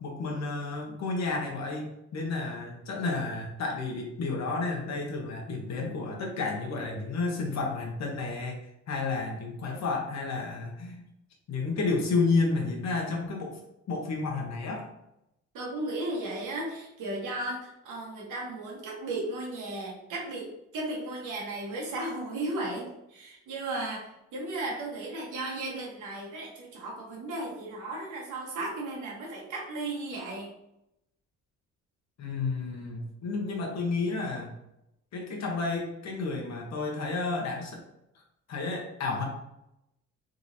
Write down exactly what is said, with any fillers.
một mình uh, ngôi nhà này vậy, nên là chắc là tại vì điều đó nên là đây thường là điểm đến của tất cả những gọi là những uh, sinh vật ngoài hành tinh này, hay là những quái vật, hay là những cái điều siêu nhiên mà diễn ra trong cái bộ bộ phim hoạt hình này á. Tôi cũng nghĩ như vậy á, kiểu do ờ, người ta muốn cách biệt ngôi nhà, cách biệt cái biệt ngôi nhà này với xã hội như vậy. Nhưng mà giống như là tôi nghĩ là do gia đình này với lại chú chó có vấn đề gì đó rất là sâu sắc cho nên là mới phải cách ly như vậy. Ừm, nhưng mà tôi nghĩ là cái cái trong đây cái người mà tôi thấy ờ, đáng sợ- thấy ảo